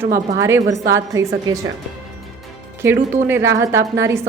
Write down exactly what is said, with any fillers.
માં ભારે વરસાદ થઈ શકે છે. ખેડૂતોને રાહત આપનારી